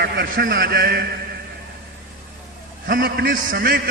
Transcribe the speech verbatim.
आकर्षण आ जाए, हम अपने समय